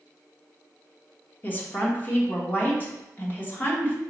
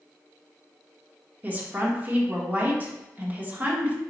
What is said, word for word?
His front feet were white and his hind